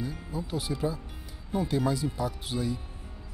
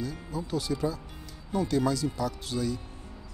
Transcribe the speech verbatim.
Né? Vamos torcer para não ter mais impactos aí